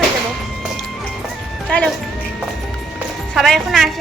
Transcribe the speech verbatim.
দেবো। চলো, সবাই এখন আসে।